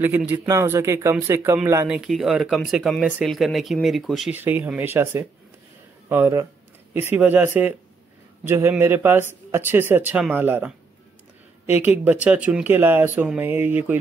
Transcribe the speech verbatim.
लेकिन जितना हो सके कम से कम लाने की और कम से कम में सेल करने की मेरी कोशिश रही हमेशा से। और इसी वजह से जो है मेरे पास अच्छे से अच्छा माल आ रहा। एक एक बच्चा चुन के लाया सो मैं, ये ये कोई